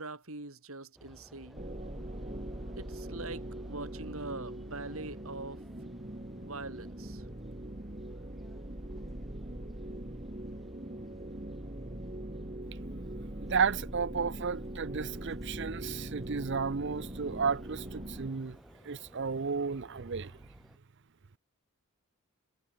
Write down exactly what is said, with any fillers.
Choreography is just insane. It's like watching a ballet of violence. That's a perfect description. It is almost artistic in its own way.